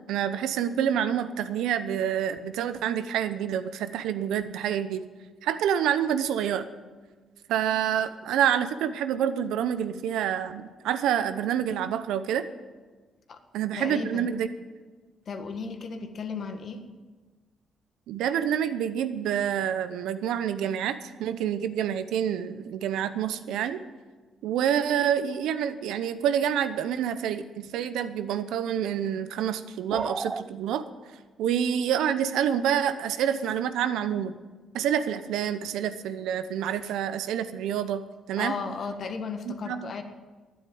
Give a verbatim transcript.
انا بحس ان كل معلومه بتاخديها ب- بتزود عندك حاجه جديده وبتفتح لك بجد حاجه جديده، حتى لو المعلومه دي صغيره. فانا على فكره بحب برضو البرامج اللي فيها، عارفه برنامج العباقرة وكده. انا بحب البرنامج تقريبا. ده. طب قوليلي كده بيتكلم عن ايه؟ ده برنامج بيجيب آه، مجموعة من الجامعات، ممكن يجيب جامعتين، جامعات مصر يعني، ويعمل يعني كل جامعة يبقى منها فريق. الفريق ده بيبقى مكون من خمس طلاب أو ست طلاب، ويقعد يسألهم بقى أسئلة في معلومات عامة عموما، أسئلة في الأفلام، أسئلة في ال- في المعرفة، أسئلة في الرياضة. تمام. اه اه تقريبا افتكرته، ايوه.